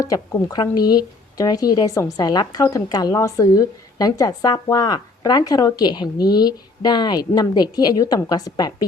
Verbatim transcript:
จับกลุ่มครั้งนี้เจ้าหน้าที่ได้ส่งสายลับเข้าทำการล่อซื้อหลังจากทราบว่าร้านคาราโอเกะแห่งนี้ได้นำเด็กที่อายุต่ำกว่าสิบแปดปี